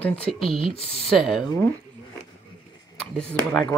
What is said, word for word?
something to eat, so this is what I grabbed.